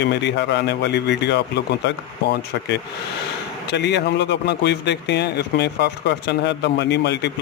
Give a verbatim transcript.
मेरी हर आने वाली वीडियो आप लोगों तक पहुंच सके। चलिए हम लोग अपना क्विज देखते हैं। इसमें फर्स्ट क्वेश्चन है द मनी मल्टीप्लाई